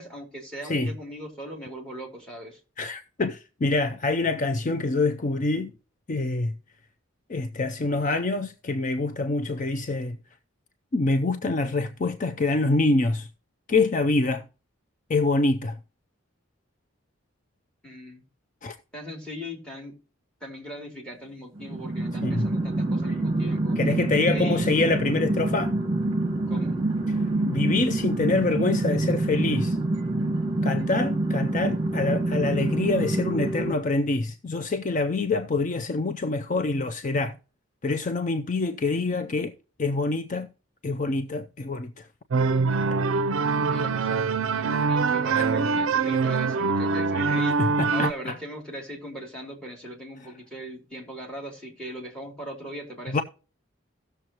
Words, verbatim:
aunque sea un día Sí. conmigo solo, me vuelvo loco, ¿sabes? Mira, hay una canción que yo descubrí eh, este, hace unos años que me gusta mucho, que dice, me gustan las respuestas que dan los niños. ¿Qué es la vida? Es bonita. Mm, tan sencillo y tan también gratificante al mismo tiempo, porque no estás pensando en tantas cosas al mismo tiempo. ¿Querés que te diga cómo seguía la primera estrofa? ¿Cómo? Vivir sin tener vergüenza de ser feliz. Cantar, cantar a la, a la alegría de ser un eterno aprendiz. Yo sé que la vida podría ser mucho mejor y lo será, pero eso no me impide que diga que es bonita, es bonita, es bonita. Qué maravilla, así que lo agradezco muchas veces. Y ahora la verdad es que me gustaría seguir conversando, pero en serio tengo un poquito del tiempo agarrado, así que lo dejamos para otro día, ¿te parece?